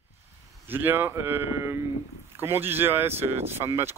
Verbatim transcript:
Julien, euh, comment digérer cette fin de match